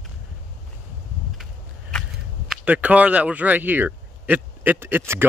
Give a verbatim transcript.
The car that was right here, it it it's gone.